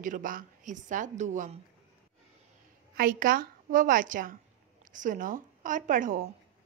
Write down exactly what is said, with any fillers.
तजुर्बा हिस्सा दुवम। ऐका व वाचा, सुनो और पढ़ो।